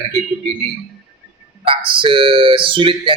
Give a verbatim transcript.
hidup ini tak sesulit yang